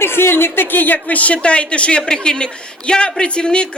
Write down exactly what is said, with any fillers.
Прихильник такий, як ви вважаєте, що я прихильник. Я працівник